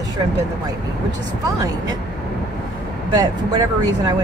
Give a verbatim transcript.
the shrimp and the white meat, which is fine. But for whatever reason, I went